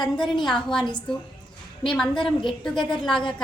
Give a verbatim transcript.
అందరినీ ఆహ్వానిస్తూ మేమందరం గెట్ టుగెదర్ లాగా